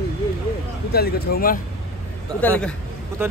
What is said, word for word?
पुतलीको छेउमा पुतलीको